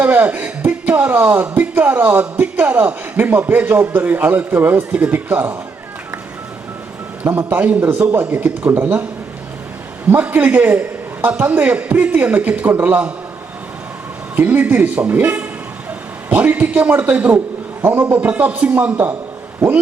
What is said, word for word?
ಧಿಕ್ಕಾರ ಧಿಕ್ಕಾರ ಧಿಕ್ಕಾರ. ನಿಮ್ಮ ಬೇಜವಾಬ್ದಾರಿ ಆಡಳಿತ ವ್ಯವಸ್ಥೆಗೆ ಧಿಕ್ಕಾರ. ನಮ್ಮ ತಾಯಿಯಂದ್ರ ಸೌಭಾಗ್ಯ ಕಿತ್ಕೊಂಡ್ರಲ್ಲ, ಮಕ್ಕಳಿಗೆ ಆ ತಂದೆಯ ಪ್ರೀತಿಯನ್ನು ಕಿತ್ಕೊಂಡ್ರಲ್ಲ. ಎಲ್ಲಿದ್ದೀರಿ ಸ್ವಾಮಿ? ಭಾರಿ ಟೀಕೆ ಮಾಡ್ತಾ ಇದ್ರು. ಅವನೊಬ್ಬ ಪ್ರತಾಪ್ ಸಿಂಹ ಅಂತ